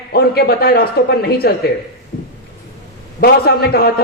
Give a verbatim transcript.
और उनके बताए रास्तों पर नहीं चलते। बाबा साहब ने कहा था